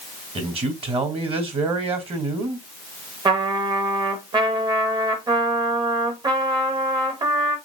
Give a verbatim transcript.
Didn't you tell me this very afternoon?